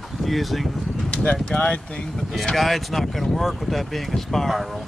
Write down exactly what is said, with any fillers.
using that guide thing, but this yeah. guide's not going to work with that being a spiral.